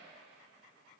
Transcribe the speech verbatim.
(no speech)